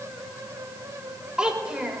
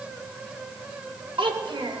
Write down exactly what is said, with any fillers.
Egg.